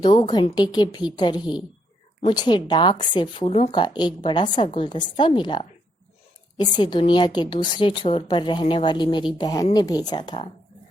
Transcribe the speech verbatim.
दो घंटे के भीतर ही मुझे डाक से फूलों का एक बड़ा सा गुलदस्ता मिला। इसे दुनिया के दूसरे छोर पर रहने वाली मेरी बहन ने भेजा था।